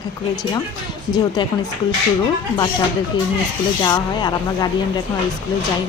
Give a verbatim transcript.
করেছিলাম যেহেতু এখন স্কুল শুরু, বাচ্চাদেরকে নিয়ে স্কুলে যাওয়া হয় আর আমরা গার্ডিয়ানরা এখন আর স্কুলে যাই